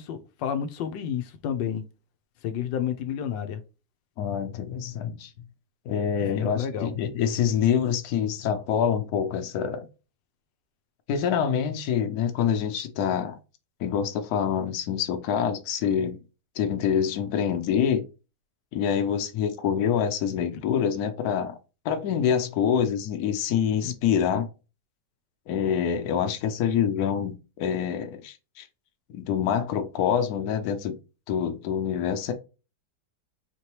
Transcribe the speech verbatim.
so- fala muito sobre isso também. Segredos da Mente Milionária. Ah, interessante. É É, eu muito acho que legal. esses livros que extrapolam um pouco essa. Porque geralmente, né, quando a gente está, igual você está falando, assim, no seu caso, que você teve interesse de empreender, e aí você recorreu a essas leituras, né, para para aprender as coisas e, e se inspirar. É, eu acho que essa visão é, do macrocosmo, né, dentro do, do universo